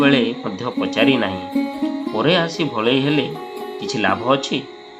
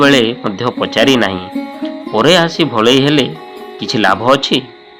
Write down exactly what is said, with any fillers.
ବେଳେ ମଧ୍ୟ ପଚାରି ନାହିଁ। ପରେ ଆସି ଭଳେଇ ହେଲେ କିଛି ଲାଭ ଅଛି?